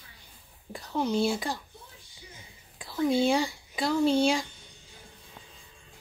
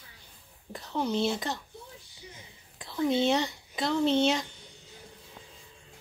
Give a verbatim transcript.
Go, Mia, go. Go, Mia. Go, Mia.